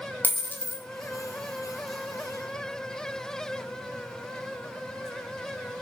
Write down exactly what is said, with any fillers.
(no speech)